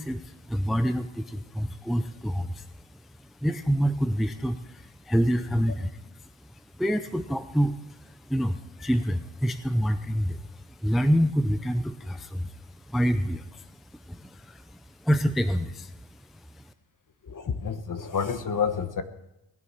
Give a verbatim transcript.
shifts the burden of teaching from schools to homes. This homework could restore healthier family dynamics. Parents could talk to, you know, children instead of monitoring them. Learning could return to classrooms where it belongs. What's your take on this? Yes, that's what is was exactly.